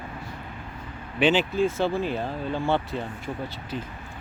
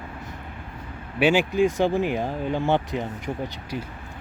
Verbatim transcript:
Benekli sabunu ya, öyle mat yani, çok açık değil.